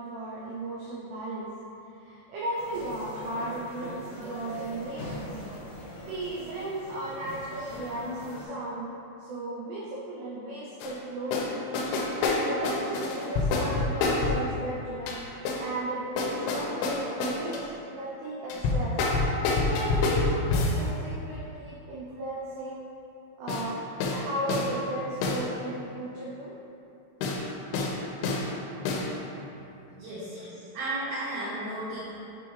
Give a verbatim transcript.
our emotional balance. It isn't about hard generations. These rhythms are natural realms of sound, so music will always stay close to us. It understands better, and it will nothing else. Music will keep influencing uh, how the events will in future too. Yes, and I have noticed